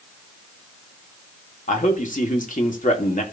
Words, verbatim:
I hope you see whose kings threaten next.